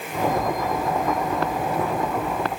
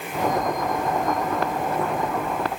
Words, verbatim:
(no speech)